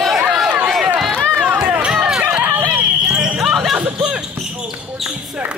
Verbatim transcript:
Oh, that was a push! Oh, fourteen seconds.